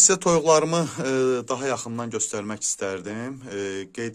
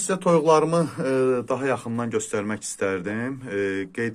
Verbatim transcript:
Sizə toyuqlarımı daha yaxından göstərmək istərdim. Qeyd